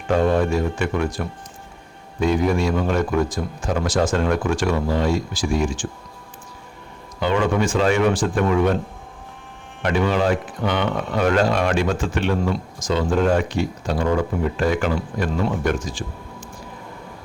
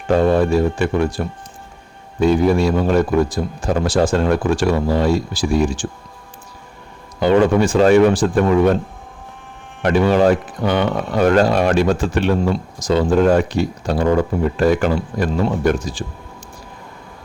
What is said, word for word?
കർത്താവായ ദൈവത്തെക്കുറിച്ചും ദൈവിക നിയമങ്ങളെക്കുറിച്ചും ധർമ്മശാസ്ത്രങ്ങളെക്കുറിച്ചൊക്കെ നന്നായി വിശദീകരിച്ചു. അതോടൊപ്പം ഇസ്രായേൽ വംശത്തെ മുഴുവൻ അടിമകളാക്കി അവരുടെ അടിമത്തത്തിൽ നിന്നും സ്വതന്ത്രരാക്കി തങ്ങളോടൊപ്പം വിട്ടയക്കണം എന്നും അഭ്യർത്ഥിച്ചു.